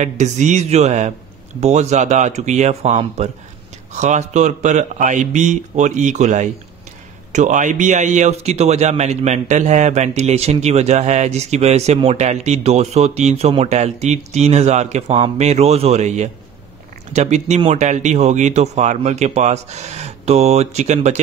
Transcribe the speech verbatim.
Disease जो है बहुत ज़्यादा आ चुकी है फार्म पर, ख़ास तौर पर आई बी और ई कोलाई। जो आई बी आई है उसकी तो वजह मैनेजमेंटल है, वेंटिलेशन की वजह है, जिसकी वजह से मोर्टेलिटी दो सौ तीन सौ मोर्टेलिटी तीन हज़ार के फार्म में रोज़ हो रही है। जब इतनी मोर्टेलिटी होगी तो फार्मर के पास तो चिकन बचे